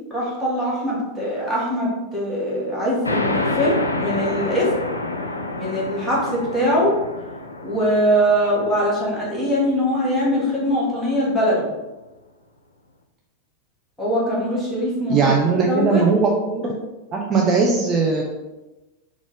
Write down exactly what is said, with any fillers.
راح طلّع أحمد أحمد عز من الفيلم من الاسم من الحبس بتاعه و... وعلشان قال إيه يعني إن هو هيعمل خدمة وطنية لبلده. هو كان نور الشريف يعني معنى كده إن متزوج هو احمد عز